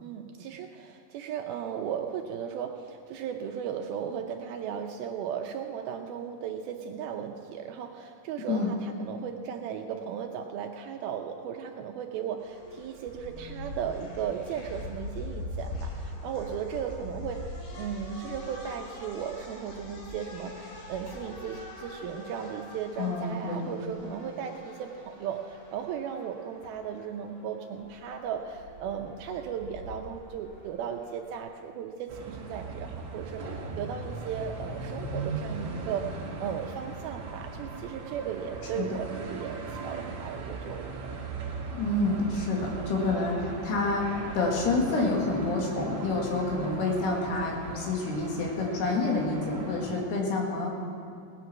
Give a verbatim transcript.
嗯，其实其实，嗯，我会觉得说，就是比如说有的时候我会跟他聊一些我生活当中的一些情感问题，然后这个时候的话，他可能会站在一个朋友的角度来开导我，或者他可能会给我提一些就是他的一个建设性的一些意见吧。然后我觉得这个可能会，嗯，就是会代替我生活中的一些什么，嗯，心理咨咨询这样的一些专家呀，或者说可能会代替一些朋友，然后会让我更加的就是能够从他的，嗯，他的这个语言当中就得到一些价值或者一些情绪价值也好，或者是得到一些呃生活的这样的一个呃方向吧。就其实这个也对是的。我自己也起到了很大的一个作用。嗯，是的，就可能他的身份有很多重，你有时候可能会向他吸取一些更专业的意见，或者是更像朋友